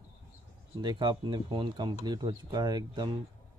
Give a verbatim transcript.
देखा आपने phone complete हो चुका है, एकदम